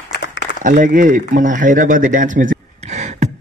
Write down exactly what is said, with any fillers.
అలాగే మన Hyderabad dance music